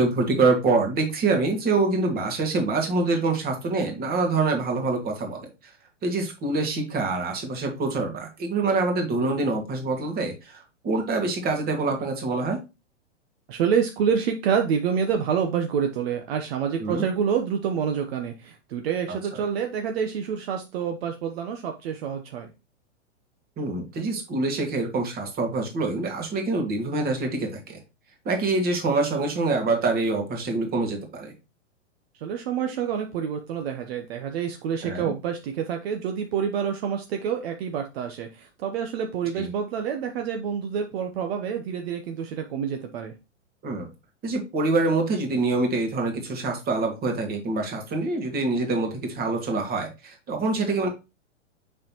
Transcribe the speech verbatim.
ভর্তি করার পর দেখছি আমি যে ও কিন্তু বাসায় এসে মাঝে মধ্যে এরকম স্বাস্থ্য নিয়ে নানা ধরনের ভালো ভালো কথা বলে। তো এই যে স্কুলের শিক্ষা আর আশেপাশের প্রচারণা এগুলো মানে আমাদের দৈনন্দিন অভ্যাস বদলাতে কোনটা বেশি কাজে দেয় বলে আপনার কাছে মনে হয়? আসলে স্কুলের শিক্ষা দীর্ঘমেয়াদে ভালো অভ্যাস গড়ে তোলে আর সামাজিক হুম। প্রচারগুলো দ্রুত মনোযোগ আনে। দুইটাই একসাথে আচ্ছা। চললে দেখা যায় শিশুর স্বাস্থ্য অভ্যাস বদলানো সবচেয়ে সহজ হয়। হুম, তো এই যে স্কুলে শেখা এরকম স্বাস্থ্য অভ্যাসগুলো এগুলো আসলে কিন্তু দীর্ঘমেয়াদে আসলে টিকে থাকে, নাকি এই যে সময়ের সঙ্গে সঙ্গে আবার তার এই অভ্যাসটা এগুলো কমে যেতে পারে? আসলে সময়ের সঙ্গে অনেক পরিবর্তনও দেখা যায় দেখা যায় স্কুলে শেখা হ্যাঁ। অভ্যাস টিকে থাকে যদি পরিবার ও সমাজ থেকেও একই বার্তা আসে। তবে আসলে পরিবেশ ঠিক। বদলালে দেখা যায় বন্ধুদের পর- প্রভাবে ধীরে ধীরে কিন্তু সেটা কমে যেতে পারে। হুম। এই যে পরিবারের মধ্যে যদি নিয়মিত এই ধরনের কিছু স্বাস্থ্য আলাপ হয়ে থাকে কিংবা স্বাস্থ্য নিয়ে যদি নিজেদের মধ্যে কিছু আলোচনা হয়, তখন সেটাকে